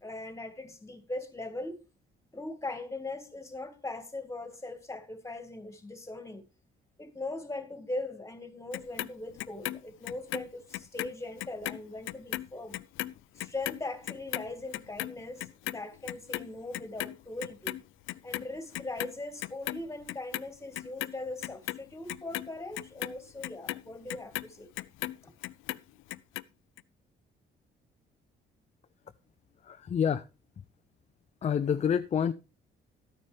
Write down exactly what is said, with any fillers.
And at its deepest level, true kindness is not passive or self sacrificing, it's discerning. It knows when to give and it knows when to withhold. It knows when to stay gentle and when to be firm. Strength actually lies in kindness that can say no without cruelty. And risk rises only when kindness is used as a substitute for courage. Uh, so, yeah, what do you have to say? Yeah, uh, the great point